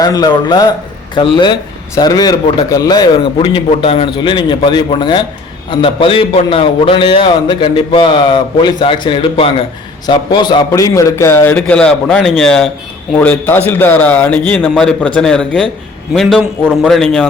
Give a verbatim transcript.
Land லெவலில் கல் surveyor போட்ட கல்லை இவங்க பிடுங்கி போட்டாங்கன்னு சொல்லி நீங்கள் பதிவு பண்ணுங்கள். அந்த பதிவு பண்ண உடனேயாக வந்து கண்டிப்பாக போலீஸ் ஆக்ஷன் எடுப்பாங்க. சப்போஸ் அப்படியும் எடுக்க எடுக்கலை அப்படின்னா நீங்கள் உங்களுடைய தாசில்தாரை அணுகி இந்த மாதிரி பிரச்சனை இருக்குது, மீண்டும் ஒரு முறை நீங்கள்